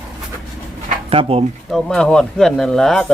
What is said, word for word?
ครับผมต้องมาหอดเพื่อนนั่นละ